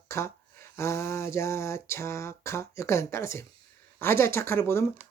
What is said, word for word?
아자차카 여기까지 따라하세요. 아자차카를 보면